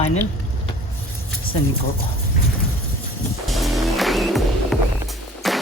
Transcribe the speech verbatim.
Ano? Saan ko?